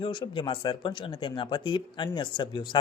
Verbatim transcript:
સભ્યમાં સરપંચ અને તેમના પતિ અન્ય સભ્યો